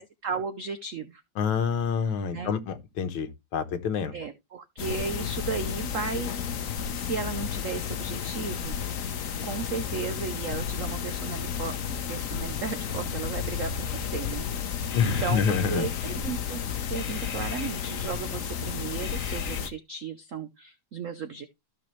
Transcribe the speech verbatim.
tal objetivo. Ah, então, Né. hum, entendi. Tá, tô entendendo. É, porque isso daí vai se ela não tiver esse objetivo, com certeza, e ela tiver uma personali fo personalidade forte, ela vai brigar com você, né. Então você pergunta, pergunta claramente: "Joga você primeiro, seus objetivos são os meus obje"